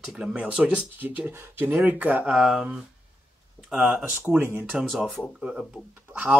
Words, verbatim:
particular male. So just g generic uh, um, uh, schooling in terms of uh, how